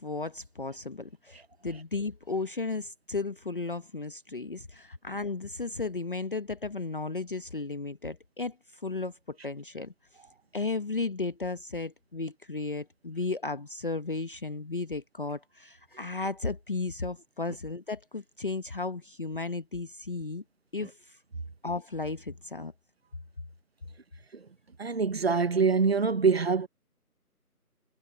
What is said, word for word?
what's possible. The deep ocean is still full of mysteries, and this is a reminder that our knowledge is limited yet full of potential. Every data set we create, we observation, we record adds a piece of puzzle that could change how humanity see if of life itself. And exactly, and you know, behave